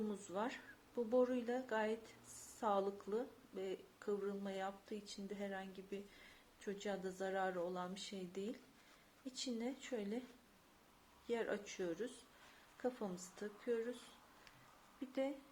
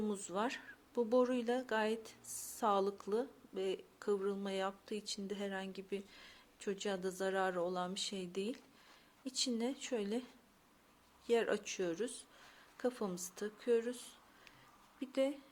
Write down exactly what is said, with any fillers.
borumuz var. Bu boruyla gayet sağlıklı ve kıvrılma yaptığı için de herhangi bir çocuğa da zararı olan bir şey değil. İçine şöyle yer açıyoruz. Kafamızı takıyoruz. Bir de